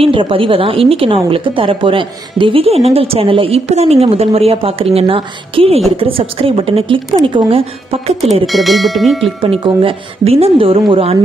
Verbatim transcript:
என்ற பதிவை தான் இன்னைக்கு நான் உங்களுக்கு தரப்போறேன். தெய்வீக எண்ணங்கள் சேனலை இப்பதான் நீங்க முதல் முறையா பாக்குறீங்கன்னா கீழே இருக்கிற சப்ஸ்கிரைப் பட்டனை கிளிக் பண்ணிக்கோங்க, பக்கத்துல இருக்கிற பெல் பட்டனையும் கிளிக் பண்ணிக்கோங்க. தினந்தோறும் ஒரு ஆன்மீக